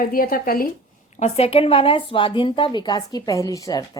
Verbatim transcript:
कर दिया था कल ही। और सेकंड वाला है स्वाधीनता विकास की पहली शर्त है।